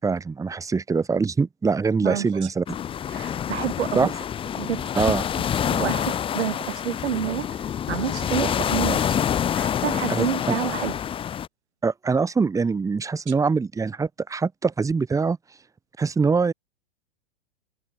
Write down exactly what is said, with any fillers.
فعلا انا حسيت كده فعلا. لا غير اه العسيلي بس مثلا. بحبه قوي صح. بجد. اه واحب تصويته ان هو ما عملش فيه حتى انا الحزين بتاعه حلو. انا اصلا يعني مش حاسس ان هو عامل يعني حتى حتى الحزين بتاعه، بحس ان هو